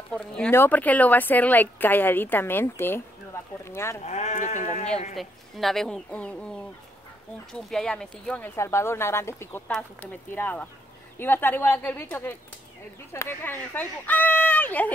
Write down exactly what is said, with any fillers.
a cornear. No, porque lo va a hacer like, calladitamente. Lo va a cornear. Yo tengo miedo usted. Una vez un, un, un, un chumpi allá me siguió en El Salvador, una grandes picotazos que me tiraba. Iba a estar igual a aquel bicho que... El bicho que está en el Facebook. ¡Ay!